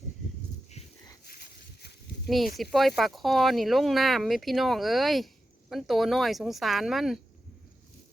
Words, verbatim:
นี่สิปล่อยปลาคอนี่ลงน้ำไม่พี่น้องเอ้ยมันโตน้อยสงสารมัน